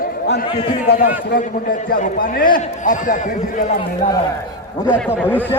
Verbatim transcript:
आणि तिसरी दादा सूरज मुंडेच्या रूपाने आपल्या बीड जिल्ह्याला मिळणार आहे. उद्याचं भविष्य